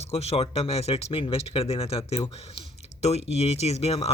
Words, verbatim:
उसको short term assets में invest कर देना चाहते हो, तो ये चीज़ भी हम